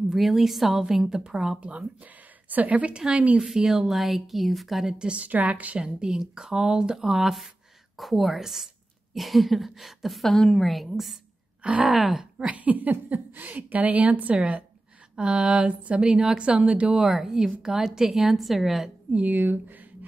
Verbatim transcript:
really solving the problem. So every time you feel like you've got a distraction, being called off course, the phone rings. Ah, right. Got to answer it. Uh, somebody knocks on the door. You've got to answer it. You